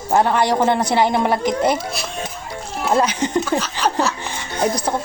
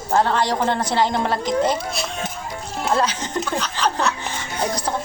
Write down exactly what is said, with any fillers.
Parang ayaw ko na nang sinain ng malagkit eh. Ala. Ay gusto ko